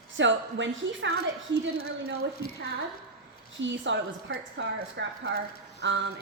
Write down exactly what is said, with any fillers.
So when he found it, he didn't really know what he had. He thought it was a parts car, a scrap car, um,